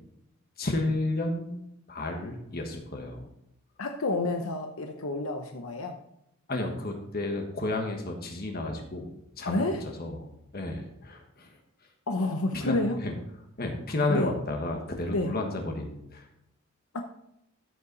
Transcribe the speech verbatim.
칠 년 반이었을 거예요. 학교 오면서 이렇게 올라오신 거예요? 아니요, 그때 고향에서 지진이 나가지고 잠을 못 네? 자서, 예, 어, 피난, 그래요? 예, 예, 피난을 네. 왔다가 그대로 네. 눌러앉아 버린. 아,